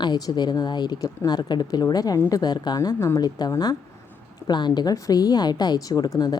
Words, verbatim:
അയച്ചു തരുന്നതായിരിക്കും. നറുക്കെടുപ്പിലൂടെ രണ്ട് പേർക്കാണ് നമ്മൾ ഇത്തവണ പ്ലാന്റുകൾ ഫ്രീ ആയിട്ട് അയച്ചു കൊടുക്കുന്നത്.